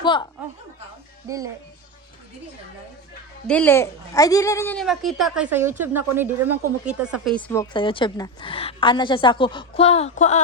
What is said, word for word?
Po. Oh. Dili. Dili. Ay, dili na niya makita kay sa YouTube na ko ni. Di naman ko makita sa Facebook, sa YouTube na. Ana siya sa ako, kwa, kwa,